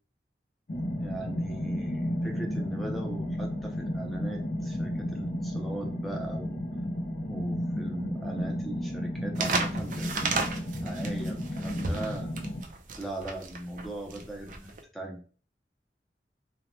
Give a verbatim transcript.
يعني فكرة إن بدأوا حتى في الإعلانات شركات الاتصالات بقى و- وفي إعلانات الشركات عامة دعاية والكلام ده. لا لا الموضوع بدأ يروح في حتة تانية.